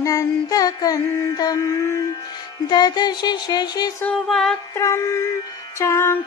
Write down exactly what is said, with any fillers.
नन्दकन्दं ददश शशिसुवक्त्रं चाङ्